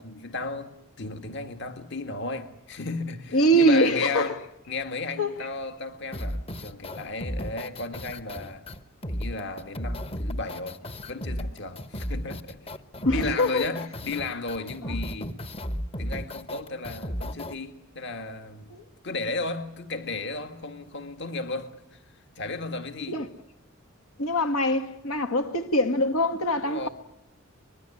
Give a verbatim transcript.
Vì tao trình độ tiếng Anh thì tao tự tin rồi. Nhưng mà Ý. nghe nghe mấy anh tao tao quen ở trường kể lại ấy, có những anh mà hình như là đến năm thứ bảy rồi vẫn chưa ra trường. Đi làm rồi nhá, đi làm rồi nhưng vì tiếng Anh không tốt nên là vẫn chưa thi, nên là cứ để đấy thôi, cứ kệ để đấy thôi, không không tốt nghiệp luôn, chả biết bao giờ mới thi. nhưng nhưng mà mày mày học lớp tiên tiến mà đúng không, tức là Đúng trong rồi.